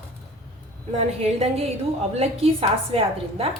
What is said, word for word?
ನಾನು ಹೇಳ್ದಂಗೆ ಇದು ಅವಲಕ್ಕಿ ಸಾಸಿವೆ ಆದ್ರಿಂದ